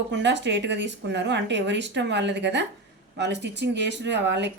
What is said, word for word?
పోకుండా స్ట్రైట్గా తీసుకున్నారు. అంటే ఎవరి ఇష్టం వాళ్ళది కదా, వాళ్ళు స్టిచ్చింగ్ చేసిన వాళ్ళకి